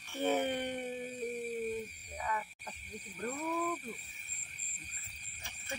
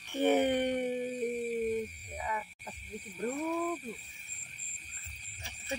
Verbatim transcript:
Yeay, ke atas gitu bro, bro.